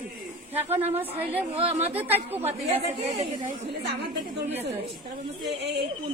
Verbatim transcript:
এখন আমার ছেলে ও আমাদের তাই কোপাতে গেছে।